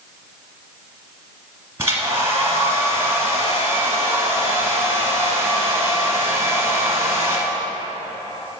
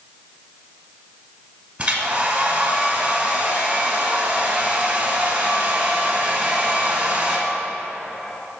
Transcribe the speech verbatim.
(no speech)